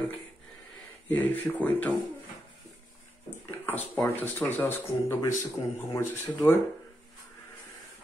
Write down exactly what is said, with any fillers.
aqui. E aí ficou então as portas todas elas com, com amortecedor.